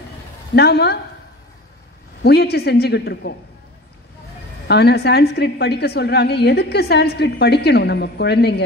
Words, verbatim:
நாம முயற்சி செஞ்சுக்கிட்டு இருக்கோம். ஆனா சான்ஸ்கிரிட் படிக்க சொல்றாங்க. எதுக்கு சான்ஸ்கிரிட் படிக்கணும் நம்ம குழந்தைங்க?